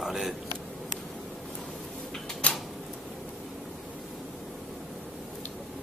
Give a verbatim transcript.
아래